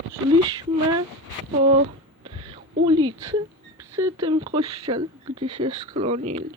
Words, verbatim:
Szliśmy po ulicy przy tym kościele, gdzie się schronili.